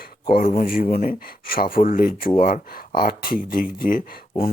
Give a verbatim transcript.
কর্মজীবনে সাফল্যের জোয়ার, আর্থিক দিক দিয়ে